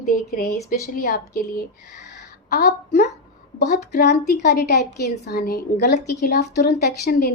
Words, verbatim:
देख रहे हैं स्पेशली आपके लिए। आप ना बहुत क्रांतिकारी टाइप के इंसान हैं, गलत के खिलाफ तुरंत एक्शन लेने